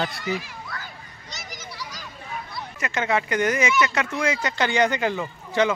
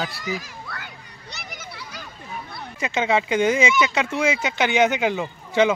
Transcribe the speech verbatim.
की चक्कर काट के दे दे, एक चक्कर तू एक चक्कर ये, ऐसे कर लो। चलो